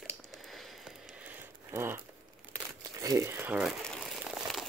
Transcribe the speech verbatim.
Ah, okay, alright.